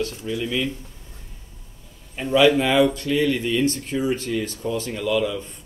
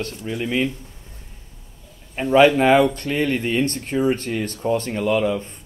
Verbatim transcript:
does it really mean? And right now, clearly the insecurity is causing a lot of